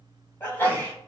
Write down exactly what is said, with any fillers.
(no speech)